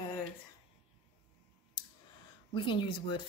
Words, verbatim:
we can use wood